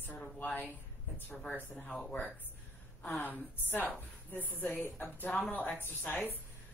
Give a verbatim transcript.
sort of why it's reversed and how it works. Um, so this is a abdominal exercise.